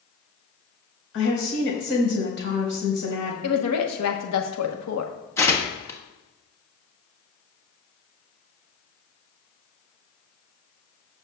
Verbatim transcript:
I have seen it since in the town of Cincinnati. It was the rich who acted thus toward the poor.